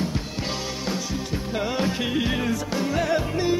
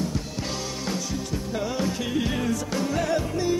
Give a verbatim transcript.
She took her keys and left me